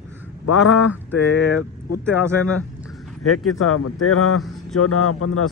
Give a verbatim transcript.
बारह ते उत्ते आसन एक तेरह चौदह पंद्रह